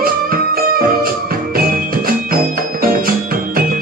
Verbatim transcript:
(no speech)